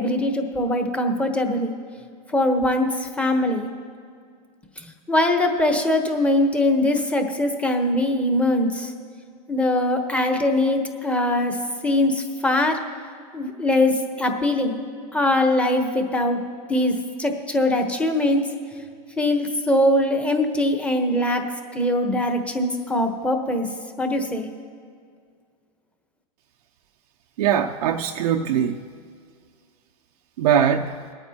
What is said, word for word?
ability to provide comfortably for one's family. While the pressure to maintain this success can be immense, the alternate uh, seems far less appealing. Our life without these structured achievements feels so empty and lacks clear directions or purpose. What do you say? Yeah, absolutely. But